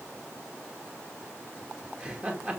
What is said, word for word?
(no speech)